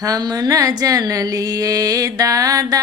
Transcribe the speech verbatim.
हम न जनलिए दादा।